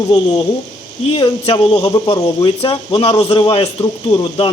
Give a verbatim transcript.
вологу, і ця волога випаровується, вона розриває структуру даного